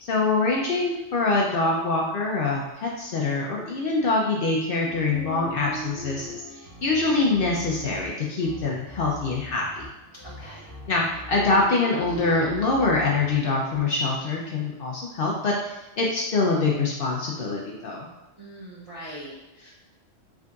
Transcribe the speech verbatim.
So, arranging for a dog walker, a pet sitter, or even doggy daycare during long absences is usually necessary to keep them healthy and happy. Now, adopting an older, lower energy dog from a shelter can also help, but it's still a big responsibility, though.